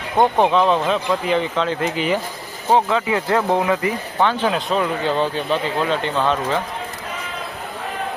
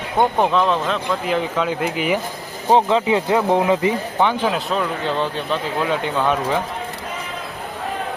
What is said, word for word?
કોક કોક આવા હે પતિ આવી કાળી થઈ ગઈ છે કોક ગાંઠિયો છે બહુ નથી પાંચસો ને સોળ રૂપિયા ભાવ થયો બાકી ક્વોલિટીમાં સારું હે